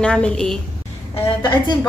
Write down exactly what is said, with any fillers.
نعمل ايه؟ آه بقدم